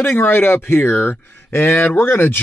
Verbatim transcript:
sitting right up here, and we're going to